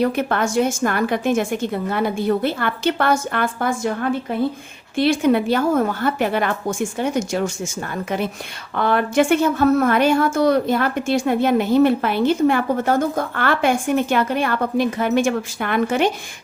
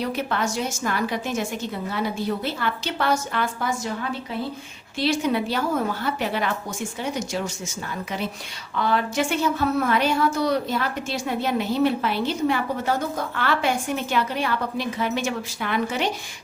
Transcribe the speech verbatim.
नदियों के पास जो है स्नान करते हैं, जैसे कि गंगा नदी हो गई। आपके पास आसपास जहाँ भी कहीं तीर्थ नदियाँ हो वहाँ पे अगर आप कोशिश करें तो ज़रूर से स्नान करें। और जैसे कि हम हमारे यहाँ तो यहाँ पे तीर्थ नदियाँ नहीं मिल पाएंगी, तो मैं आपको बता दूँ कि आप ऐसे में क्या करें, आप अपने घर में जब स्नान करें